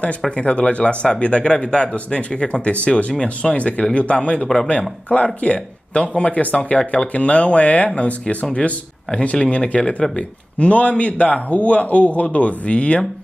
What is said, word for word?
Para quem está do lado de lá saber da gravidade do acidente, o que, que aconteceu, as dimensões daquilo ali, o tamanho do problema? Claro que é. Então, como a questão que é aquela que não é, não esqueçam disso, a gente elimina aqui a letra B. Nome da rua ou rodovia